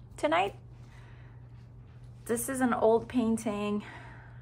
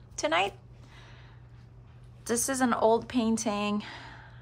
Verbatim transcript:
tonight. This is an old painting.